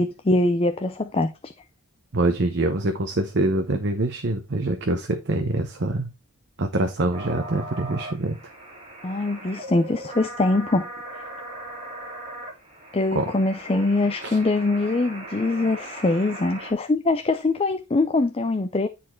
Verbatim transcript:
E eu iria pra essa parte. Hoje em dia você com certeza deve investir, né? Já que você tem essa atração já até por investimento. Ah, invisto, invisto faz tempo. Eu Bom, comecei, acho que em dois mil e dezesseis, acho assim, acho que assim que eu en- encontrei um emprego.